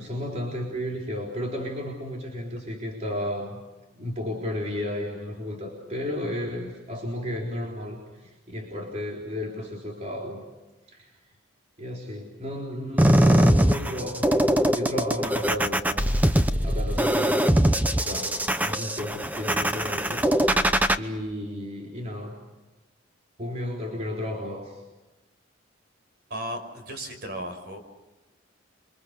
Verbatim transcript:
Son bastante privilegiados, pero también conozco mucha gente así que está un poco perdida ahí en la facultad, pero es- asumo que es normal y es parte del proceso de cada uno. Y así, no, no, no, yo trabajo acá en la facultad, o sea, en la ciudad, tiene mucho derecho, y, y nada, vos me ibas a contar por qué no trabajabas. Ah, yo sí trabajo.